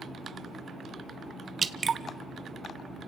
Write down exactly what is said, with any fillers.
(no speech)